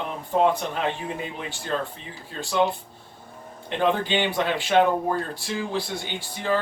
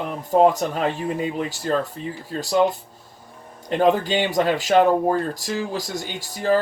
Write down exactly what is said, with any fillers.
um, thoughts on how you enable H D R for, you, for yourself. In other games, I have Shadow Warrior two, which is H D R.